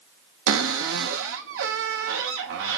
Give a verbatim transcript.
(no speech)